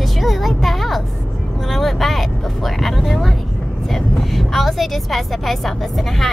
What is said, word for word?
just really liked that house when I went by it before. I don't know why. So I also just passed the post office and I had